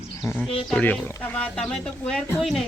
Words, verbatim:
તમે તો કોઈ નહીં